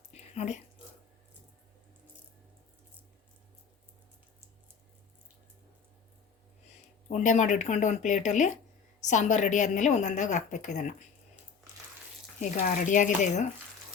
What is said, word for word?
เอาดิಉಂಡೆ ಮಾಡಿ ಇಟ್ಕೊಂಡು ಒಂದು ಪ್ಲೇಟಲ್ಲಿ ಸಾಂಬಾರು ರೆಡಿ ಆದಮೇಲೆ ಒಂದೊಂದಾಗಿ ಹಾಕಬೇಕು ಇದನ್ನು. ಈಗ ರೆಡಿಯಾಗಿದೆ ಇದು.